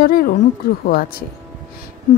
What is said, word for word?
ঈশ্বরের অনুগ্রহ আছে।